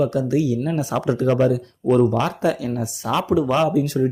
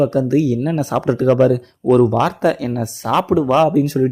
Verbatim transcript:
உட்காந்து என்னென்ன சாப்பிட்றதுக்கா பாரு, ஒரு வார்த்தை என்ன சாப்பிடு வா அப்படின்னு சொல்லிட்டு